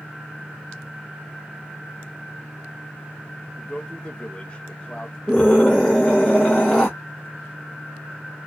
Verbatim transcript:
You go through the village, the clouds...